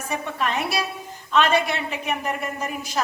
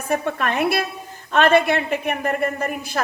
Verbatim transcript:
से पकाएंगे आधे घंटे के अंदर के अंदर इंशाल्लाह